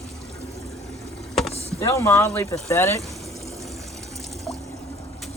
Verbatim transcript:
Still mildly pathetic.